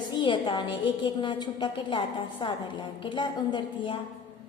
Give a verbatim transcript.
C હતા અને એક એકના છૂટા કેટલા હતા? સાત. એટલે કેટલા ઉંદર થયા?